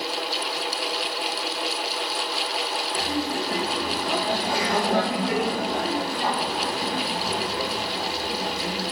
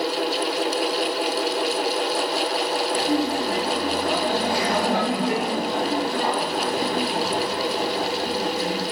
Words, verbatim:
(no speech)